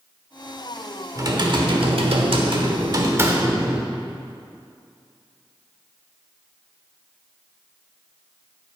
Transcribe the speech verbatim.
(no speech)